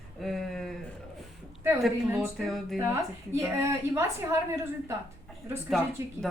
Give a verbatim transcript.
Т одинадцять. Тепло Т одинадцять. Так. І, е, і у вас є гарний результат. Розкажіть, да, який. Да.